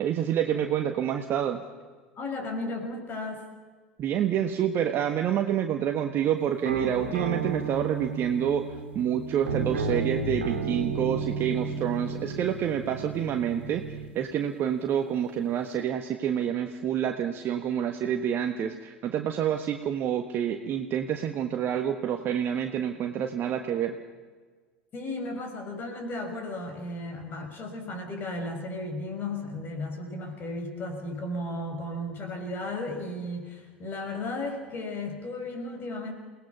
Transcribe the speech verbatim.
Hey Cecilia, ¿qué me cuentas? ¿Cómo has estado? Hola Camilo, ¿cómo estás? Bien, bien, súper. Ah, menos mal que me encontré contigo porque, mira, últimamente me he estado repitiendo mucho estas dos series de Vikingos y Game of Thrones. Es que lo que me pasa últimamente es que no encuentro como que nuevas series así que me llamen full la atención como las series de antes. ¿No te ha pasado así como que intentas encontrar algo pero genuinamente no encuentras nada que ver? Sí, me pasa, totalmente de acuerdo. Eh, va, yo soy fanática de la serie Vikingos, de las últimas que he visto así como con mucha calidad y la verdad es que estuve viendo últimamente